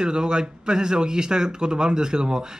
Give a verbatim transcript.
る動画いっぱい先生お聞きしたこともあるんですけども、